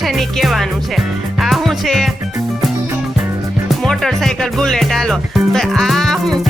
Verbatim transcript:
એને કહેવાનું છે. આ શું છે? Motorcycle bullet. હાલો તો આ શું